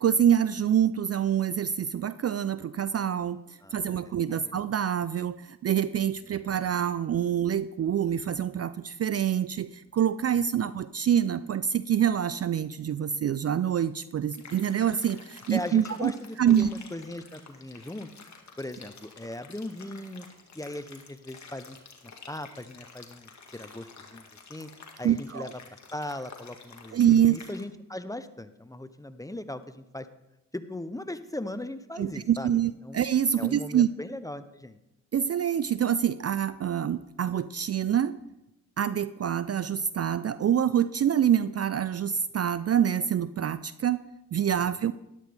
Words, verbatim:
Cozinhar juntos é um exercício bacana para o casal, fazer Ah, uma comida legal. saudável, de repente preparar um legume, fazer um prato diferente, colocar isso na rotina, pode ser que relaxe a mente de vocês já à noite, por exemplo, entendeu, assim, É, e a gente gosta de fazer caminho. umas coisinhas na cozinha juntos, por exemplo, eh, abrir um vinho, e aí a gente às vezes faz uns umas tapas, né, faz uns tira-gostozinhos assim, aí a gente leva pra sala, coloca uma musiquinha, isso a Isso. gente faz bastante, é uma rotina bem legal que a gente faz, tipo, uma vez por semana a gente faz isso, sabe. Entendi. É um É isso, é um porque momento assim bem legal entre a gente. excelente, então assim, a a a rotina adequada, ajustada, ou a rotina alimentar ajustada, né, sendo prática, viável